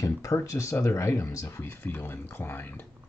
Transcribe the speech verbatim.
can purchase other items if we feel inclined.